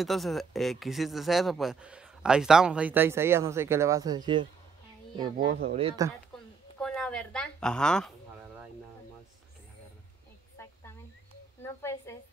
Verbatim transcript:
Entonces, eh, quisiste hacer eso, pues ahí estamos, ahí está Isaías, no sé qué le vas a decir eh, vos ahorita. Con, con la verdad. Ajá. Con la verdad y nada más que la verdad. Exactamente. No, pues es...